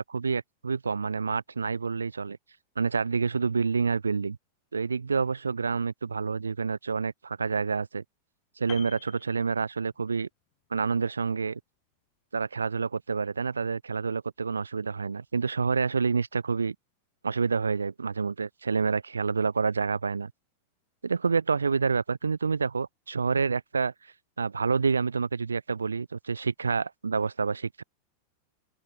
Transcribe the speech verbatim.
খুবই এক- খুবই কম, মানে মাঠ নাই বললেই চলে। মানে চারদিকে শুধু বিল্ডিং আর বিল্ডিং। তো এই দিক দিয়ে অবশ্য গ্রাম একটু ভালো, যেখানে হচ্ছে অনেক ফাঁকা জায়গা আছে। ছেলেমেয়েরা, ছোট ছেলেমেয়েরা আসলে খুবই মানে আনন্দের সঙ্গে তারা খেলাধুলা করতে পারে, তাই না? তাদের খেলাধুলা করতে কোনো অসুবিধা হয় না। কিন্তু শহরে আসলে এই জিনিসটা খুবই অসুবিধা হয়ে যায়, মাঝে মধ্যে ছেলেমেয়েরা খেলাধুলা করার জায়গা পায় না। এটা খুবই একটা অসুবিধার ব্যাপার। কিন্তু তুমি দেখো, শহরের একটা আহ, ভালো দিক আমি তোমাকে যদি একটা বলি, তো হচ্ছে শিক্ষা ব্যবস্থা বা শিক্ষা